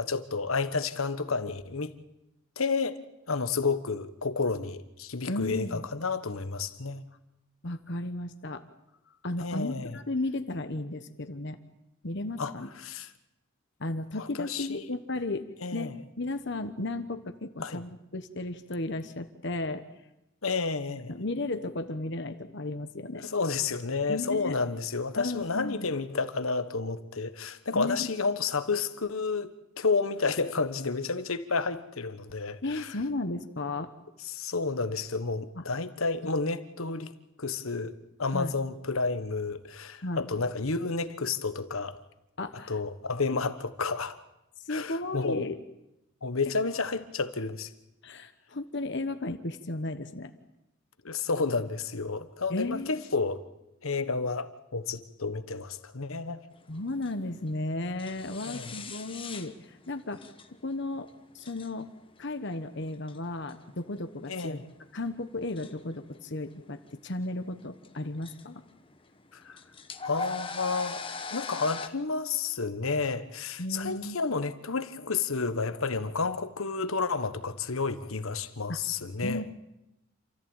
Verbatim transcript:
ちょっと空いた時間とかに見て、あの、すごく心に響うく映画かん。なと思いますね。わかりました。あの、アマプラでええ見れたらいいんですけどね。見れますかあ、ね。あの、時々、やっぱ私、りね、ええ皆さん何個か結構はい。サブスクしてる人いらっしゃって、見ええれるとこと見れないとこありますよね。そうですよね。そうなんでね。すよ。う私も何でん見たかなと思って、なんかうん。ね。私、本当サブスク教みたいな感じでめちゃめちゃいっぱい入ってるので、え、そうなんですか？そうなんですよ。もうあ、大体、もうネットフリックス、アマはい、ゾンプライム、はい。あとなんか ユーネクストとか、ああ、とアベマとか、すごもい。う、もうめちゃめちゃ入っちゃってるんです本当に映画館行く必要ないですね。よ。そうなんですよ。なので、まあ結えー構映画はもうずっと見てますかね。そうなんですね。わあ、すごい。なんか、ここの、その、海外の映画はどこどこが強いとか、ええ韓国映画どこどこ強いとかってチャンネルごとありますか？ああ、なんかありますね。えー、最近あの、ネットフリックスがやっぱりあの、韓国ドラマとか強い気がしまあ、すね。ね。